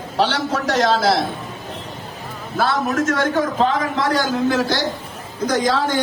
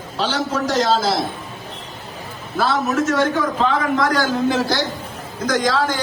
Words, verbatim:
பலம் கொண்ட யானை. நான் முடிஞ்ச வரைக்கும் ஒரு பாகன் மாதிரி அதில் நின்றுட்டு இந்த யானை